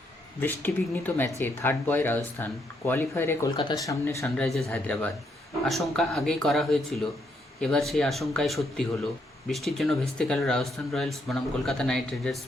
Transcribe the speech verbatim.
বৃষ্টিবিঘ্নিত ম্যাচে থার্ড বয় রাজস্থান, কোয়ালিফায়ারে কলকাতার সামনে সানরাইজার্স হায়দ্রাবাদ। আশঙ্কা আগেই করা হয়েছিল, এবার সেই আশঙ্কাই সত্যি হলো। বৃষ্টির জন্য ভেস্তে গেল রাজস্থান রয়্যালস বনাম কলকাতা নাইট রাইডার্স